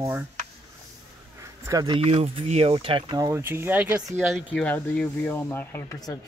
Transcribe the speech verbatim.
more. It's got the U V O technology. I guess I think you have the U V O. I'm not one hundred percent